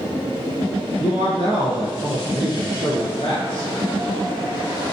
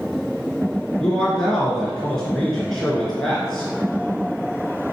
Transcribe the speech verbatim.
You are now at Costa Mesa Shuttle Fast.